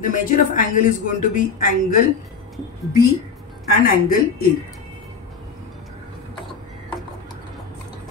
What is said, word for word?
The measure of angle is going to be angle B and angle A.